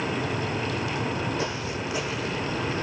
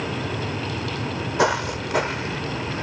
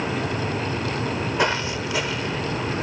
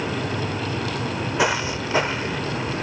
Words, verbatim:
(no speech)